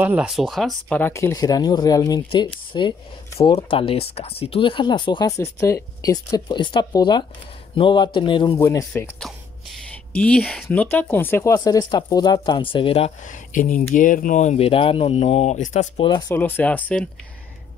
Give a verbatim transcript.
las hojas para que el geranio realmente se fortalezca. Si tú dejas las hojas, este, este, esta poda no va a tener un buen efecto. Y no te aconsejo hacer esta poda tan severa en invierno, en verano, no. Estas podas solo se hacen